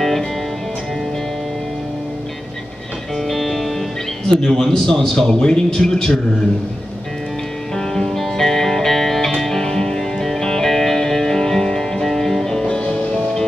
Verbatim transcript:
This is a new one. This song's called Waiting to Return.